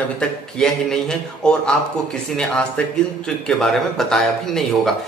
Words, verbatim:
अभी तक किया ही नहीं है और आपको किसी ने आज तक इन ट्रिक के बारे में बताया भी नहीं होगा।